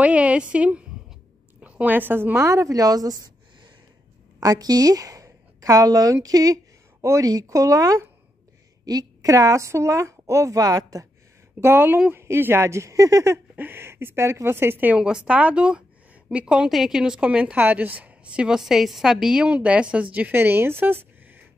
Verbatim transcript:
Foi esse, com essas maravilhosas aqui, calanque, aurícula e crassula ovata, Gollum e Jade. Espero que vocês tenham gostado. Me contem aqui nos comentários se vocês sabiam dessas diferenças,